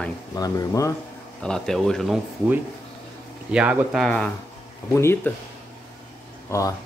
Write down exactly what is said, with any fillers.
lá na minha irmã, tá lá até hoje, eu não fui. E a água tá bonita, ó,